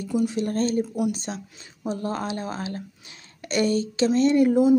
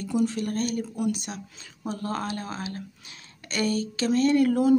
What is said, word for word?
يكون في الغالب أنثى، والله أعلى وأعلم. آه كمان اللون